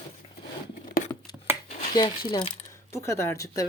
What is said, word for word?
Gerçi bu kadarcık da